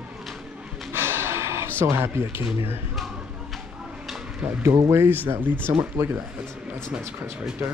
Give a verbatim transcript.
I'm so happy I came here. Got doorways that lead somewhere. Look at that. That's, that's a nice crest right there.